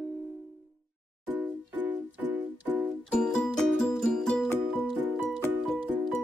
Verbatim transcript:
(no speech)